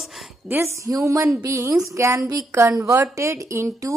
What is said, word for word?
these human beings can be converted into